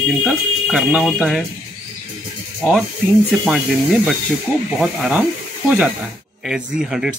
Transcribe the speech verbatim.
दिन तक करना होता है और तीन से पाँच दिन में बच्चे को बहुत आराम हो जाता है। S G hundred